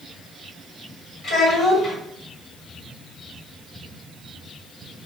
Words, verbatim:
Kamu